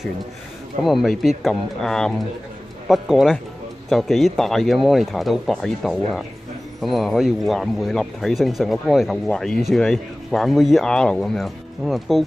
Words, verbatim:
咁我未必咁啱，不過咧就幾大嘅 monitor 都擺到啊，咁啊可以環迴立體聲成個 monitor圍住你，玩 V R 咁樣，咁啊煲